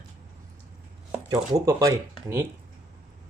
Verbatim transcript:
เจาะปุ๊บเข้าไปอันนี้